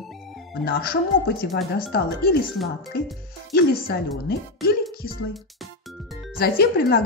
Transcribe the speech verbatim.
В нашем опыте вода стала или сладкой, или соленой, или кислой. Затем предлагаем